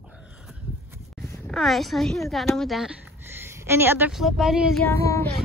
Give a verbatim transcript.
Alright, so he's got done with that. Any other flip ideas y'all have?